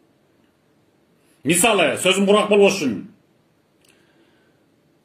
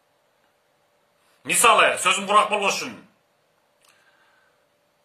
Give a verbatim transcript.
Мисалы, сөзім құрақ болу үшін.